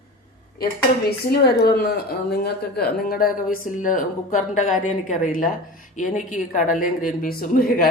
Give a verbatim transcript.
എത്ര വിസിൽ വരുമെന്ന് നിങ്ങൾക്കൊക്കെ, നിങ്ങളുടെയൊക്കെ വിസിലിൽ കുക്കറിൻ്റെ കാര്യം എനിക്കറിയില്ല. എനിക്ക് കടലയും ഗ്രീൻ പീസും